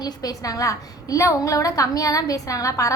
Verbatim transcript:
English பேசுகிறாங்களா இல்லை உங்களை விட கம்மியாக தான் பேசுகிறாங்களா, பர